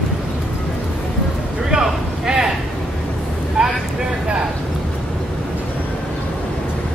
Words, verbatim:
Here we go. And add some bear catch.